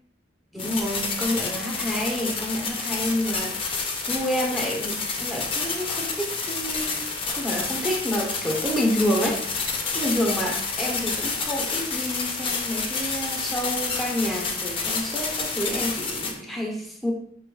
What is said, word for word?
Đúng rồi, công nhận là hát hay, công nhận hát hay nhưng mà gu em lại em lại cũng không thích, không phải là không thích mà kiểu cũng bình thường ấy. Cũng bình thường mà em thì cũng không ít đi xem mấy cái show ca nhạc rồi concert các thứ, em chỉ hay